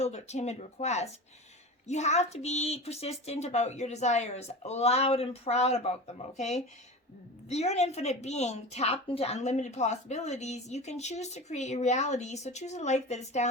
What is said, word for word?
or timid request. You have to be persistent about your desires, loud and proud about them, okay? You're an infinite being, tapped into unlimited possibilities. You can choose to create your reality, so choose a life that is down